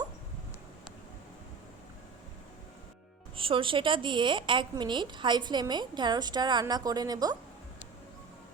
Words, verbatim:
সরষেটা দিয়ে এক minute high ফ্লেমে ঢেঁড়সটা রান্না করে নেব।